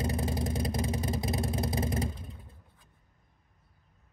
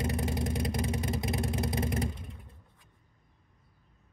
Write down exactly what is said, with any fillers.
(no speech)